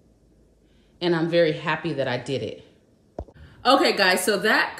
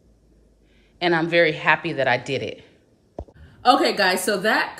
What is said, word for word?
And I'm very happy that I did it. Okay guys, so that